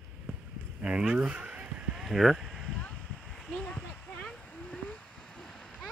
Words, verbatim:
Andrew, here.